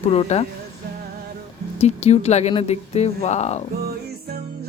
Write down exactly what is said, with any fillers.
পুরোটা। কি কিউট লাগে না দেখতে, ওয়াও।